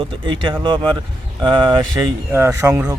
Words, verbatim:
তো এইটা হলো আমার সেই সংগ্রহ